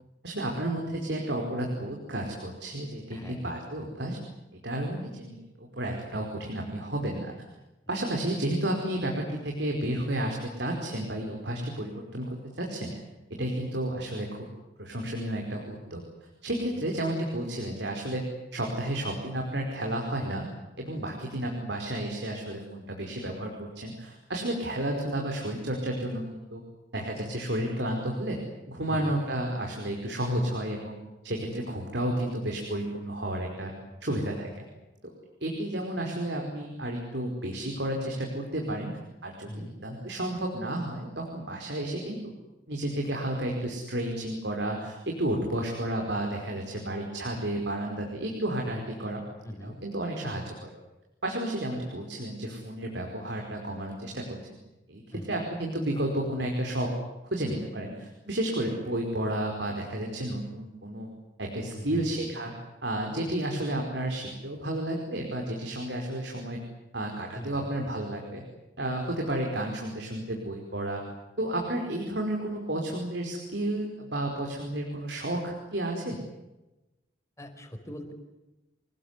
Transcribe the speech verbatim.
আসলে আপনার মধ্যে যে একটা অপরাধবোধ কাজ করছে যে এটি একটি হ্যাঁ, বাজে অভ্যাস, এটার নিজের উপর এতটাও কঠিন আপনি হবেন না। পাশাপাশি যেহেতু আপনি এই ব্যাপারটি থেকে বের হয়ে আসতে চাচ্ছেন বা এই অভ্যাসটি পরিবর্তন করতে চাচ্ছেন, এটাই কিন্তু আসলে খুব প্রশংসনীয় একটা উদ্যোগ। সেক্ষেত্রে যেমনটি বলছিলেন যে আসলে সপ্তাহে সব দিন আপনার খেলা হয় না এবং বাকি দিন আপনি বাসায় এসে আসলে ফোনটা বেশি ব্যবহার করছেন। আসলে খেলাধুলা বা শরীরচর্চার জন্য কিন্তু দেখা যাচ্ছে শরীর ক্লান্ত হলে ঘুমানোটা আসলে একটু সহজ হয় এবং সেক্ষেত্রে ঘুমটাও কিন্তু বেশ পরিপূর্ণ হওয়ার একটা সুবিধা থাকে। তো এটি যেমন আসলে আপনি আরেকটু বেশি করার চেষ্টা করতে পারেন। আর যদি হুম, নিতান্তই সম্ভব না হয় তখন বাসায় এসে কিন্তু নিজে থেকে হালকা একটু স্ট্রেচিং করা, একটু উঠবস করা বা দেখা যাচ্ছে বাড়ির ছাদে, বারান্দাতে একটু হাঁটাহাঁটি করা, হুম, এটাও কিন্তু অনেক সাহায্য করে। পাশাপাশি যেমনটি বলছিলেন যে ফোনের ব্যবহারটা কমানোর চেষ্টা করছেন। এই হুম, ক্ষেত্রে আপনি কিন্তু বিকল্প কোনো একটা শখ খুঁজে নিতে পারেন। বিশেষ করে বই পড়া বা দেখা যাচ্ছে নতুন কোনো একটা স্কিল শেখা, আ যেটি আসলে আপনার শিখতেও ভালো লাগবে বা যেটির সঙ্গে আসলে সময় আ কাটাতেও আপনার ভালো লাগবে। আ হতে পারে গান শুনতে, শুনতে বই পড়া। তো আপনার এই ধরনের কোনো পছন্দের স্কিল বা পছন্দের কোনো শখ কি আছে? হ্যাঁ, সত্যি বলতে